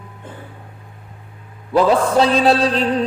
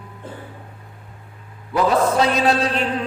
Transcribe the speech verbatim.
ووصينا